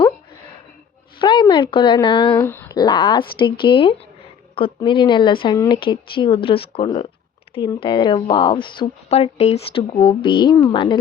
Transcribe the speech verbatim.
Fry ಮಾಡ್ಕೊಳ್ಳೋಣ. ಲಾಸ್ಟಿಗೆ ಕೊತ್ತಂಬರಿನೆಲ್ಲ ಸಣ್ಣಕ್ಕೆ ಹೆಚ್ಚಿ ಉದುರಿಸ್ಕೊಂಡು ತಿಂತಾಯಿದ್ರೆ ವಾವ್, ಸೂಪರ್ ಟೇಸ್ಟ್ ಗೋಬಿ. ಮನೇಲಿ